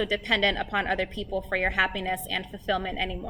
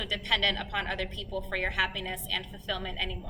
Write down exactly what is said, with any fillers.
dependent upon other people for your happiness and fulfillment anymore.